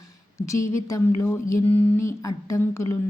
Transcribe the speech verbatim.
జీవితంలో ఎన్ని అడ్డంకులున్నా